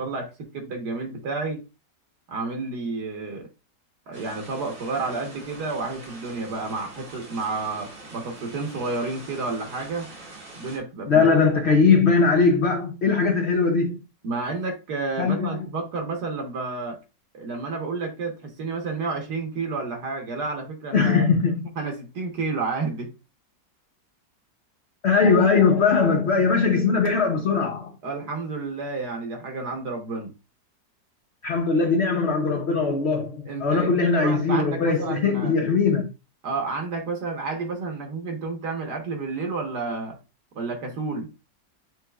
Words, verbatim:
طلع كيس الكبده الجميل بتاعي، عامل لي آه، يعني طبق صغير على قد كده، وعايش الدنيا بقى مع حته مع بطاطستين صغيرين كده ولا حاجه. الدنيا بتبقى لا لا، ده انت كيف باين عليك بقى، ايه الحاجات الحلوه دي؟ مع انك آه، مثلا خلي تفكر مثلا لما لما انا بقول لك كده تحسني مثلا مية وعشرين كيلو ولا حاجه، لا على فكره انا انا ستين كيلو عادي. ايوه ايوه فاهمك بقى يا باشا، جسمنا بيحرق بسرعه. الحمد لله، يعني دي حاجه من عند ربنا. الحمد لله، دي نعمه من عند ربنا والله، انت او ناكل انت اللي احنا ايه رأيك؟ عايزينه، عندك ربنا يس- مثلا يحمينا. اه عندك مثلا عادي مثلا انك ممكن تقوم تعمل اكل بالليل ولا ولا كسول؟